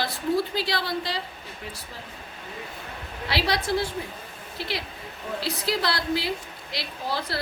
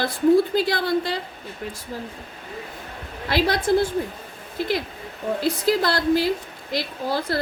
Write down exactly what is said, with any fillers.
Smooth में क्या बनता है, लिपिड्स बनता है। आई बात समझ में, ठीक है। और इसके बाद में एक और